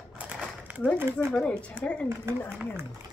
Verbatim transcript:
Look, it's a funny cheddar and green onion.